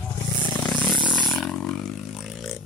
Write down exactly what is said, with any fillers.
(no speech)